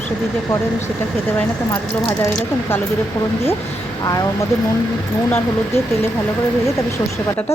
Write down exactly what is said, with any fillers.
সত্যি যে করেন সেটা খেতে পারি না। তো মাছগুলো ভাজা হয়ে গেছে, আমি কালো জিরে ফোড়ন দিয়ে আর ওর মধ্যে নুন নুন আর হলুদ দিয়ে তেলে ভালো করে ভেজে তারপরে সর্ষে বাটাটা